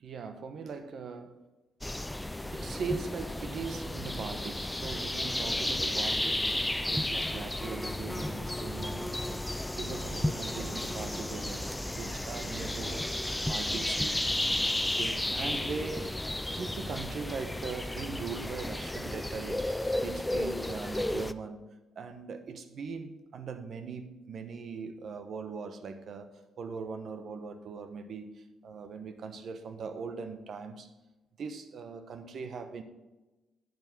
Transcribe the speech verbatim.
Yeah, for me, like uh, it says like it is the bargain. So if we talk about the bargain, exactly what it is. Because of so many different parties in India, which are related to R T C. Okay, and they this is a country like uh, very rural and sedentary, and it's been uh, like Roman, and it's been under many many uh, world wars, like uh, World War One or World War Two, or maybe uh, when we consider from the olden times, this uh, country have been